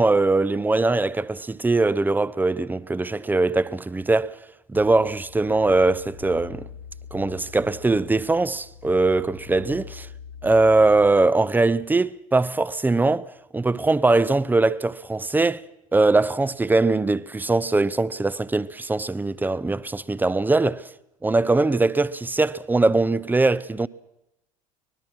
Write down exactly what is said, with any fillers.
euh, les moyens et la capacité euh, de l'Europe euh, et des- donc de chaque euh, État contributaire d'avoir justement euh, cette, euh, comment dire, cette capacité de défense, euh, comme tu l'as dit. Euh, en réalité, pas forcément. On peut prendre par exemple l'acteur français, euh, la France qui est quand même l'une des puissances, euh, il me semble que c'est la cinquième puissance militaire, meilleure puissance militaire mondiale. On a quand même des acteurs qui certes ont la bombe nucléaire, qui donc